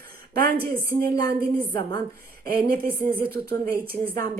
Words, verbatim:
Bence sinirlendiğiniz zaman e, nefesinizi tutun ve içinizden